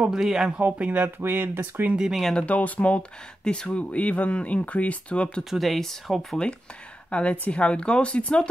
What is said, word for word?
Probably I'm hoping that with the screen dimming and the dose mode, this will even increase to up to two days, hopefully. Uh, let's see how it goes. It's not